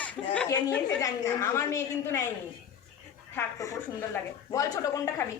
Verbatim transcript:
কে নিয়েছে জানি না, আমার মেয়ে কিন্তু নেয়নি। থাক, তো খুব সুন্দর লাগে। বল ছোট কোনটা খাবি?